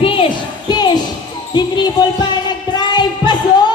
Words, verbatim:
Fish, fish, si Dribble pa nag-drive, paso!